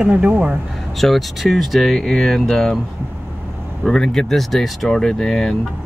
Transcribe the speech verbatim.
in the door. So it's Tuesday, and um, we're gonna get this day started, and